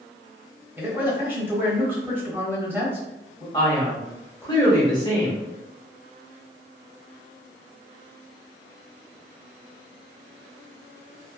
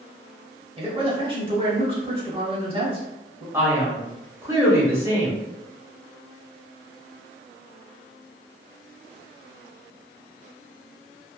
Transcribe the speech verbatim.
If it were the fashion to wear nukes perched upon women's heads, Ion, clearly the same.